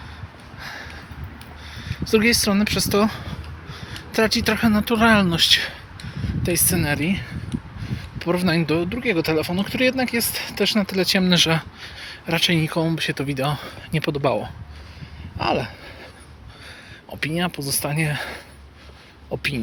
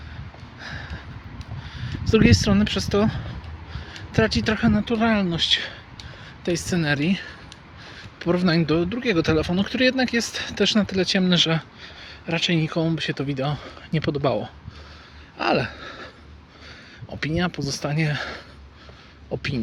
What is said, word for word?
Z drugiej strony przez to traci trochę naturalność tej scenerii w porównaniu do drugiego telefonu, który jednak jest też na tyle ciemny, że raczej nikomu by się to wideo nie podobało. Ale opinia pozostanie opinią.